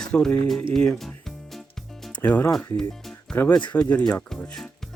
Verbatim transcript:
історії і географії Кравець Федір Якович.